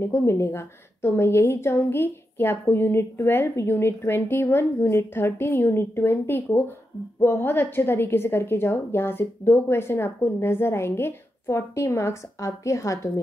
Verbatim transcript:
को मिलेगा। तो मैं यही चाहूँगी कि आपको unit twelve, unit twenty one, unit thirteen, unit twenty को बहुत अच्छे तरीके से करके जाओ। यहाँ से दो क्वेश्चन आपको नज़र आएंगे, फोर्टी मार्क्स आपके हाथों में।